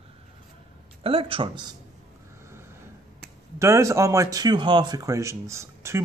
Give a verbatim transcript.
electrons. Those are my two half equations. Two